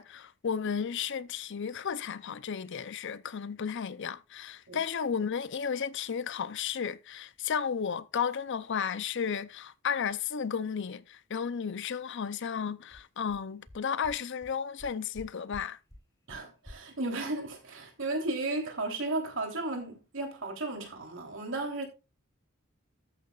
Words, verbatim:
我们是体育课才跑，这一点是可能不太一样，但是我们也有一些体育考试，像我高中的话是二点四公里，然后女生好像嗯不到二十分钟算及格吧。你们你们体育考试要考这么要跑这么长吗？我们当时